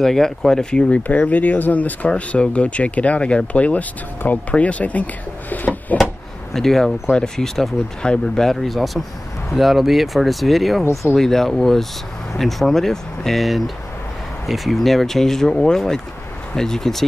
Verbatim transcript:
I got quite a few repair videos on this car, so go check it out. I got a playlist called Prius, I think. I do have quite a few stuff with hybrid batteries also. That'll be it for this video. Hopefully that was informative, and if you've never changed your oil, I, as you can see,